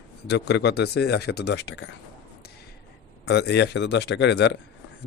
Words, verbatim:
যোগ করে কত হচ্ছে একশত দশ টাকা। এই একশত দশ টাকা রেজার